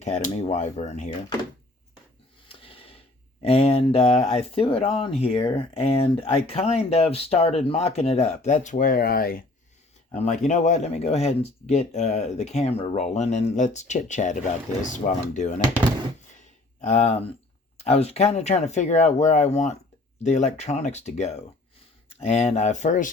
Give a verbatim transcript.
Academy Wyvern here. And uh, I threw it on here, and I kind of started mocking it up. That's where I, I'm like, you know what, let me go ahead and get uh, the camera rolling, and let's chit-chat about this while I'm doing it. Um, I was kind of trying to figure out where I want the electronics to go. And I first